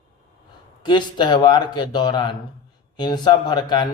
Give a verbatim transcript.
किस त्योहार के दौरान हिंसा भड़काने